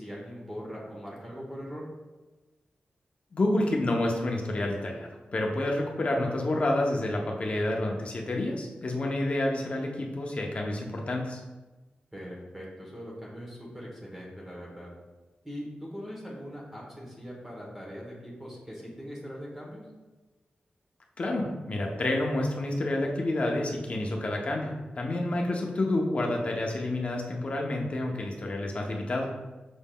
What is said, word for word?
Si alguien borra o marca algo por error. Google Keep no muestra un historial detallado, pero puedes recuperar notas borradas desde la papelera durante siete días. Es buena idea avisar al equipo si hay cambios importantes. Perfecto, eso de los cambios es súper excelente, la verdad. ¿Y tú conoces alguna app sencilla para tareas de equipos que sí tenga historial de cambios? Claro, mira, Trello muestra un historial de actividades y quién hizo cada cambio. También Microsoft To Do guarda tareas eliminadas temporalmente, aunque el historial es más limitado.